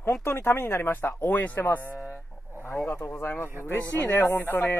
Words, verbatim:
本当にためになりました。応援してます。ありがとうございます。嬉しいね、本当に。